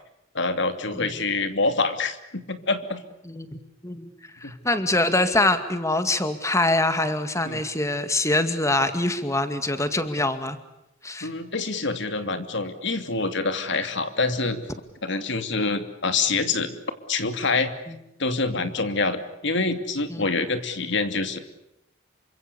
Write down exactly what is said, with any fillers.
啊，那我就会去模仿。嗯嗯，那你觉得像羽毛球拍啊，还有像那嗯些鞋子啊、衣服啊，你觉得重要吗？嗯，哎，其实我觉得蛮重要。衣服我觉得还好，但是可能就是啊、鞋子、球拍嗯都是蛮重要的。因为之我有一个嗯体验，就是